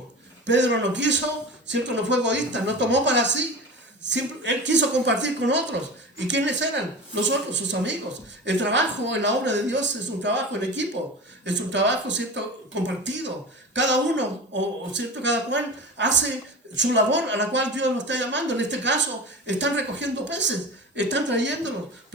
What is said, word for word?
Pedro no quiso, siempre no fue egoísta, no tomó para sí. Siempre, él quiso compartir con otros. ¿Y quiénes eran? Los otros, sus amigos. El trabajo en la obra de Dios es un trabajo en equipo. Es un trabajo, ¿cierto?, compartido. Cada uno, o, o ¿cierto?, cada cual hace su labor a la cual Dios lo está llamando. En este caso, están recogiendo peces, están trayéndolos.